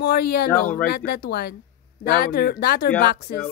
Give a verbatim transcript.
More yellow, yeah, right not there. That one. The yeah, other, you, the other yeah, boxes.